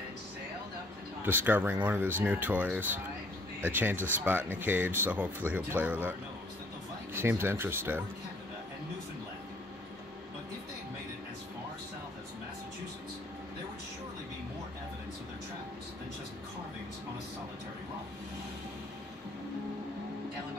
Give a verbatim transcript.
discovering one of his new toys. I changed the spot in the cage, so hopefully he'll play with it. Seems interested. But if they had made it as far south as Massachusetts, there would surely be more evidence of their travels than just carvings on a solitary rock.